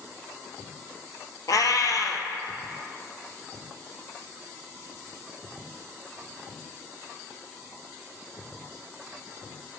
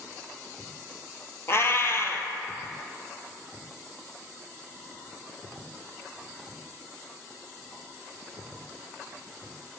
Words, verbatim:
(no speech)